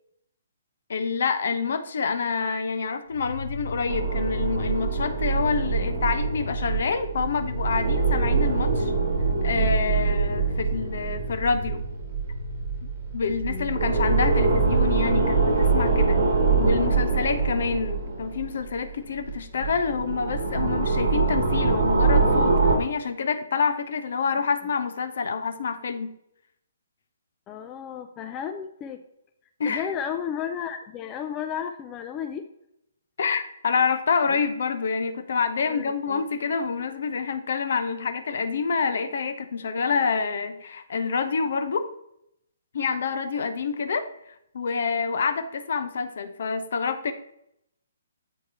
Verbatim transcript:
ال- لا الماتش انا يعني عرفت المعلومه دي من قريب. كان الم- الماتشات هو ال- التعليق بيبقى شغال، فهم بيبقوا قاعدين سامعين الماتش آه، في ال- في الراديو. الناس اللي ما كانش عندها تلفزيون يعني كانت بتسمع كده. والمسلسلات كمان، كان في مسلسلات كتير بتشتغل، هم بس هم مش شايفين تمثيل، هو مجرد صوت، فاهماني؟ عشان كده كانت طالعه فكره اللي هو هروح اسمع مسلسل او هسمع فيلم. اه فهمتك. تصدقي انا اول مره، يعني اول مره اعرف المعلومه دي. انا عرفتها قريب برضو، يعني كنت معديه من جنب مامتي كده بمناسبه ان احنا بنتكلم عن الحاجات القديمه، لقيتها هي كانت مشغله آه، الراديو برضو. هي عندها راديو قديم كده و... وقاعده بتسمع مسلسل، فاستغربت.